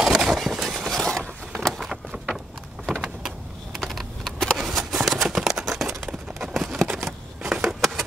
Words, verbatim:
(no speech)